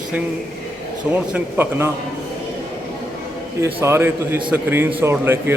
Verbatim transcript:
ਸਿੰਘ ਸੋਹਣ ਸਿੰਘ ਭਕਨਾ, ਇਹ ਸਾਰੇ ਤੁਸੀਂ ਸਕਰੀਨਸ਼ਾਟ ਲੈ ਕੇ